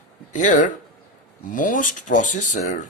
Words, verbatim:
Here, most processors